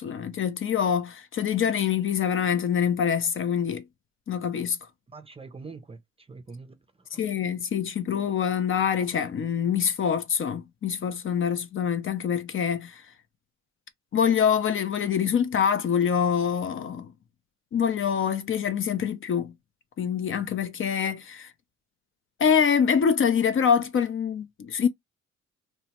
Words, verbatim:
assolutamente. Ti ho detto, io ho dei giorni che mi pesa veramente andare in palestra, quindi lo capisco. Ma ci vai comunque, ci vai comunque. Sì, sì, ci provo ad andare, cioè, mm, mi sforzo, mi sforzo ad andare assolutamente, anche perché voglio, voglio, voglio dei risultati, voglio, voglio piacermi sempre di più, quindi anche perché è, è brutto da dire, però tipo,